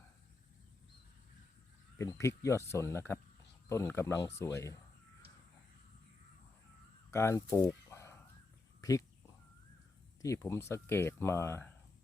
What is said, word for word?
เป็นพริกยอดสนนะครับต้นกำลังสวยการปลูกพริกที่ผมสังเกตมา